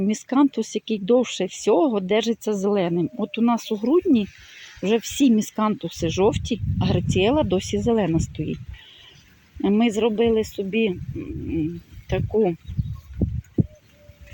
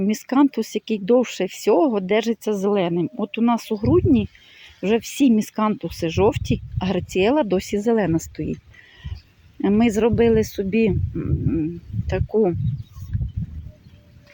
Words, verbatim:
Міскантус, який довше всього держиться зеленим. От у нас у грудні вже всі міскантуси жовті, а граціела досі зелена стоїть. Ми зробили собі таку